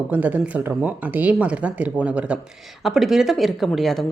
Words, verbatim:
உகந்ததுன்னு சொல்கிறோமோ அதே மாதிரி தான் திருவோண விரதம். அப்படி விரதம் இருக்க முடியாதவங்க